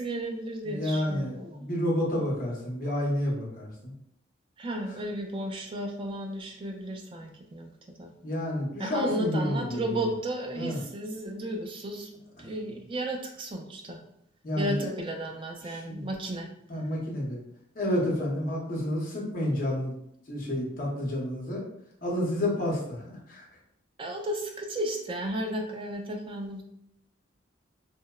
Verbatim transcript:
Gelebilir diye Yani düşünüyorum. bir robota bakarsın, bir aynaya bakarsın. Ha, öyle bir boşluğa falan düşülebilir sanki bir noktada. Yani Ya düşersin anlat gibime anlat, geliyor. robot da Ha, hissiz, duygusuz bir yaratık sonuçta. yani Yaratık bile denmez yani, şu- makine. ha, makinede. Evet efendim haklısınız. Sıkmayın canlı şey tatlı canınızı. Alın size pasta. E, o da sıkıcı işte. Her dakika evet efendim